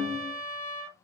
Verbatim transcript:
(no speech)